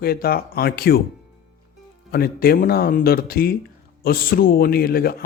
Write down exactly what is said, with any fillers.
કહેતા આંખીઓ અને તેમના અંદરથી અશ્રુઓની એટલે કે